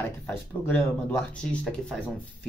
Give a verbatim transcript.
que faz programa, do artista que faz um filme.